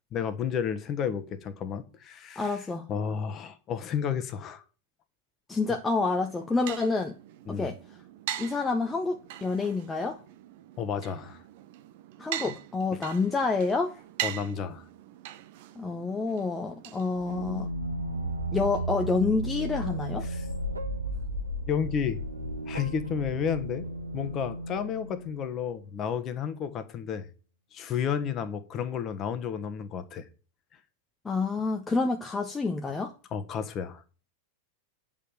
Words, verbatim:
내가 문제를 생각해 볼게. 잠깐만. 알았어. 아, 어, 생각했어. 진짜, 어, 알았어. 그러면은, 오케이. 음, 이 사람은 한국 연예인인가요? 어, 맞아. 한국, 어, 남자예요? 어, 남자. 어, 어, 여, 어, 연기를 하나요? 연기, 아, 이게 좀 애매한데? 뭔가 카메오 같은 걸로 나오긴 한 것 같은데, 주연이나 뭐 그런 걸로 나온 적은 없는 것 같아. 아, 그러면 가수인가요? 어, 가수야.